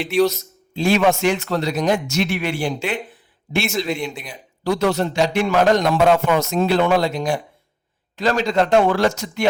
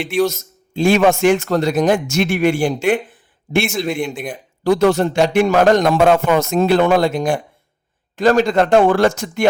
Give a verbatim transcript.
Etios லீவா சேல்ஸ்க்கு வந்திருக்குங்க. GT variant, diesel வேரியண்ட்டுங்க. Two thousand thirteen model, number of single owner இருக்குங்க. Kilometre கரெக்டாக ஒரு லட்சத்தி